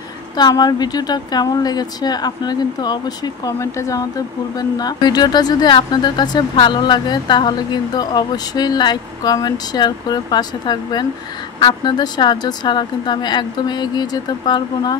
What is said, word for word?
তো আমার ভিডিওটা কেমন লেগেছে আপনারা কিন্তু অবশ্যই কমেন্টে জানাতে ভুলবেন না। ভিডিওটা যদি আপনাদের কাছে ভালো লাগে তাহলে কিন্তু অবশ্যই লাইক কমেন্ট শেয়ার করে পাশে থাকবেন। আপনাদের সাহায্য ছাড়া কিন্তু আমি একদমই এগিয়ে যেতে পারবো না।